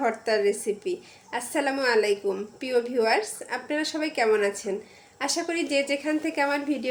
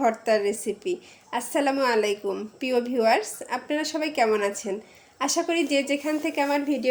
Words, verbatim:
ভর্তার রেসিপি। আসসালামু আলাইকুম প্রিয় ভিউয়ার্স, আপনারা সবাই কেমন আছেন? আশা করি যে যেখান থেকে আমার ভিডিও